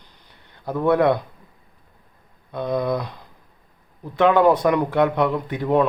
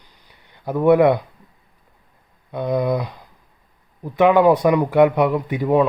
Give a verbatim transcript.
അതുപോലെ ഉത്രാടം അവസാനം മുക്കാൽ ഭാഗം തിരുവോണം.